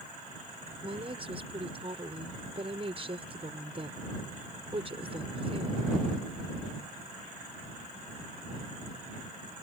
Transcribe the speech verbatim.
My legs was pretty toddly, but I made shift to go on deck, which it was like a fair.